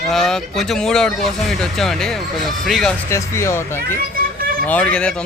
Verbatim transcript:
కొంచెం మూడోవాడి కోసం ఇటు వచ్చామండి, కొంచెం ఫ్రీగా స్ట్రెస్ ఫ్రీ అవడానికి. మావాడికి అయితే